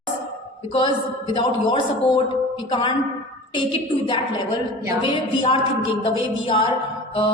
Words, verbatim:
because without your support, we can't take it to that level, yeah. the way we are thinking, the way we are